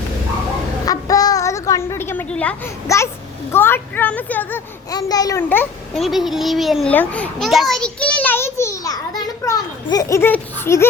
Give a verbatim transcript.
അപ്പോൾ അത് കണ്ടുപിടിക്കാൻ പറ്റില്ല. ഗൈസ് ഗോഡ് പ്രോമിസ് അത് എന്തായാലും ഉണ്ട്, നിങ്ങൾ ബിലീവ് ചെയ്യുന്നില്ല. ഒരിക്കലും ലൈ ചെയ്യില്ല, അതാണ് പ്രോമിസ്. ഇത് ഇത്